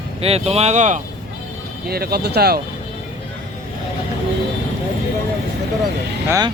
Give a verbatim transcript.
এ তোমার গো কি এটা কত চাও? হ্যাঁ